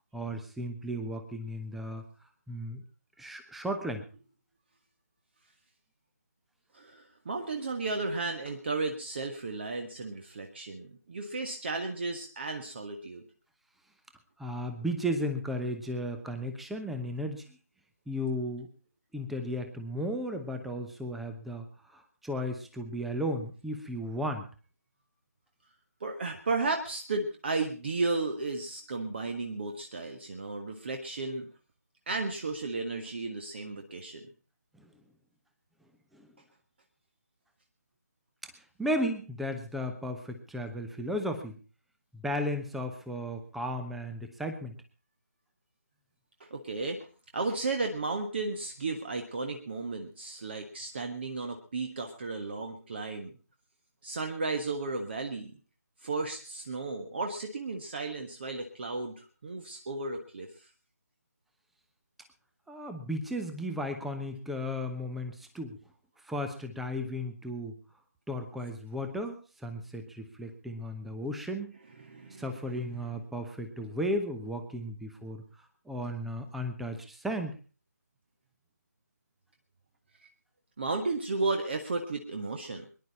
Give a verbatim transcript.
or simply walking in the mm, sh- short line. Mountains, on the other hand, encourage self reliance and reflection. You face challenges and solitude. Uh, beaches encourage uh, connection and energy. You interact more, but also have the choice to be alone if you want. Per- Perhaps the ideal is combining both styles, you know, reflection and social energy in the same vacation. Maybe that's the perfect travel philosophy, balance of uh, calm and excitement. Okay, I would say that mountains give iconic moments like standing on a peak after a long climb, sunrise over a valley, first snow, or sitting in silence while a cloud moves over a cliff. Uh, beaches give iconic uh, moments too. First, dive into turquoise water, sunset reflecting on the ocean, suffering a perfect wave, walking before on uh, untouched sand. Mountains reward effort with emotion.